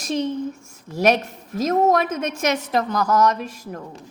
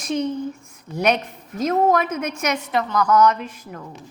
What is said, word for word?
His leg flew onto the chest of Mahavishnu.